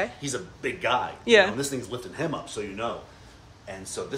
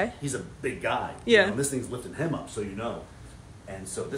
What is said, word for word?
he's a big guy. Yeah. You know, and this thing's lifting him up, so you know. And so this